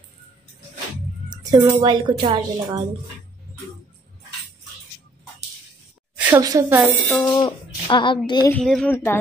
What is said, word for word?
तो मोबाइल को चार्ज लगा दूँ। सबसे पहले तो आप देख ले